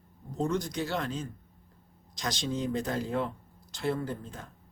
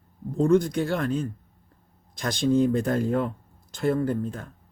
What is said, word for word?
모르드게가 아닌 자신이 매달려 처형됩니다.